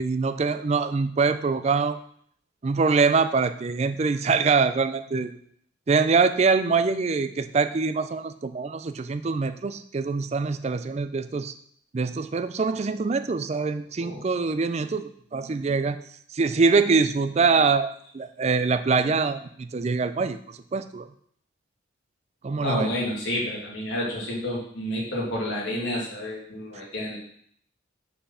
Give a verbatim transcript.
y no, que, no puede provocar un problema para que entre y salga realmente. Tendría que ir al muelle que, que está aquí más o menos como a unos ochocientos metros, que es donde están las instalaciones de estos, de estos pero son ochocientos metros, ¿saben? cinco o diez minutos, fácil llega. Si sirve que disfruta la, eh, la playa mientras llega al muelle, por supuesto, ¿no? ¿Cómo la Ah, ven? bueno, sí, pero caminar ochocientos metros por la arena, ¿sabes? No me tienen-